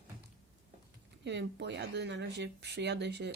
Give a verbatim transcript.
Nie wiem, pojadę, na razie przyjadę się